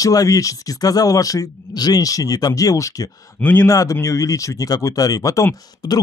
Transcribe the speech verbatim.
человечески сказал вашей женщине, там, девушке, ну не надо мне увеличивать никакой тариф. Потом